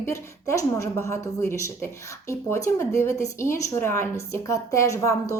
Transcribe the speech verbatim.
вибір теж може багато вирішити. І потім ви дивитесь іншу реальність, яка теж вам